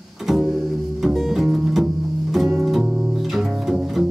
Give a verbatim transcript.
(no speech)